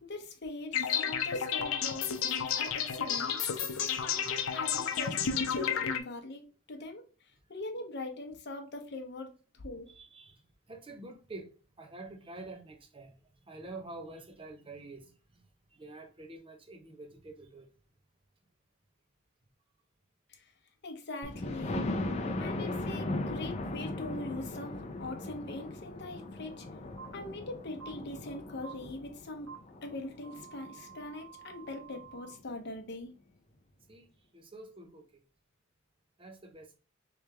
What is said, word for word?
This page found the stone are excellent. Add ginger and garlic to them. Really brightens up the flavor too. That's a good tip. I have to try that next time. I love how versatile curry is. They add pretty much any vegetable to it. Exactly. And it's a great way to use some odds and ends in the fridge. I made a pretty decent curry with some wilting spa- spinach and bell peppers the other day. See, resourceful cooking. That's the best.